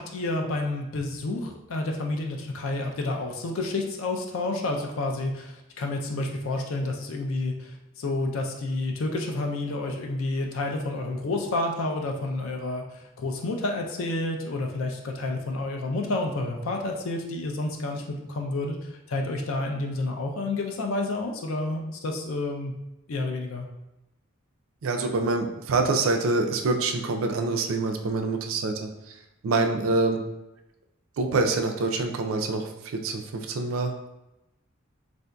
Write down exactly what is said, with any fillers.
Habt ihr beim Besuch äh, der Familie in der Türkei, habt ihr da auch so Geschichtsaustausche? Also quasi, ich kann mir jetzt zum Beispiel vorstellen, dass es irgendwie so, dass die türkische Familie euch irgendwie Teile von eurem Großvater oder von eurer Großmutter erzählt oder vielleicht sogar Teile von eurer Mutter und von eurem Vater erzählt, die ihr sonst gar nicht mitbekommen würdet. Teilt euch da in dem Sinne auch in gewisser Weise aus oder ist das ähm, eher weniger? Ja, also bei meinem Vaters Seite ist wirklich ein komplett anderes Leben als bei meiner Mutters Seite. Mein ähm, Opa ist ja nach Deutschland gekommen, als er noch vierzehn, fünfzehn war.